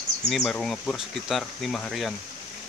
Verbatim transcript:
Ini baru ngebur sekitar lima harian.